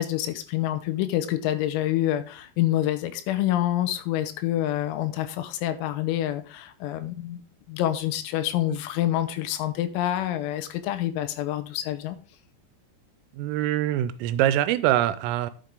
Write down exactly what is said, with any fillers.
de s'exprimer en public, est-ce que tu as déjà eu, heu, une mauvaise expérience? Ou est-ce que, heu, on t'a forcé à parler, heu, hem, dans une situation où vraiment tu le sentais pas? Heu, est-ce que tu arrives à savoir d'où ça vient? Mmh, j bah, j'arrive à à